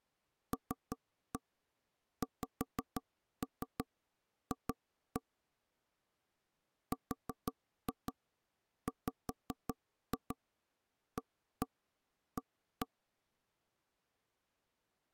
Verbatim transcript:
(no speech)